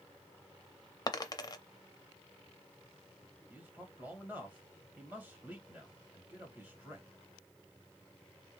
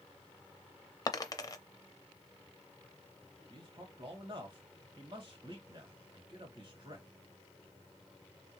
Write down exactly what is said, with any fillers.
He's talked long enough. He must sleep now and get up his strength.